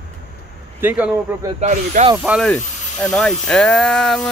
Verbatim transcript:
Quem que é o novo proprietário do carro? Fala aí. É nóis. É, mano.